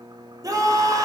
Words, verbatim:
(no speech)